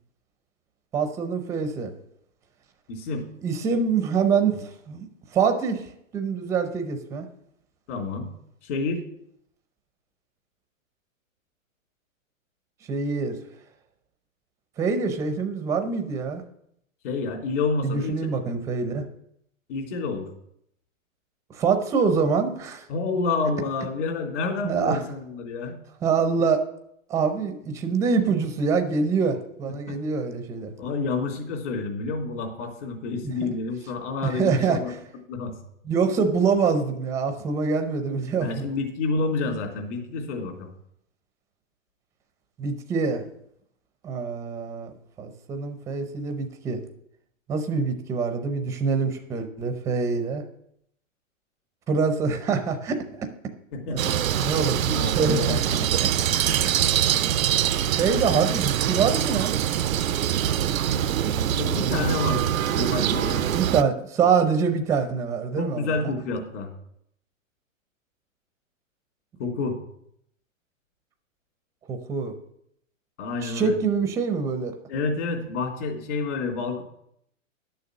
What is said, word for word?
Faslı'nın F'si. İsim. İsim hemen Fatih. Dümdüz erkek ismi. Tamam. Şehir. Şehir. F ile şehrimiz var mıydı ya? Şey ya, il olmasa da düşüneyim ilçe. Bakayım F ile. İlçe de olur. Fatsa o zaman. Allah Allah. Ya, nereden buluyorsun bunları ya? Allah. Abi içimde ipucusu ya. Geliyor. Bana geliyor öyle şeyler. Ay yanlışlıkla söyledim biliyor musun? Ulan Fatsa'nın F'si değil dedim. Sonra ana dedim. Yoksa bulamazdım ya. Aklıma gelmedi biliyor musun? Ben şimdi bitkiyi bulamayacaksın zaten. Bitki de söyle bakalım. Bitki. Fatsa'nın F'siyle bitki. Nasıl bir bitki vardı? Bir düşünelim şöyle. F ile. Pırasa. Ne olur? F ile harbi bitki var mı ya? Bir tane var. Bir tane. Sadece bir tane var değil mi? Çok güzel kokuyor hatta. Koku. Koku. Aynen. Çiçek gibi bir şey mi böyle? Evet evet. Bahçe şey böyle bal.